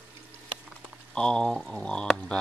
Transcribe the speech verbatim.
all along back.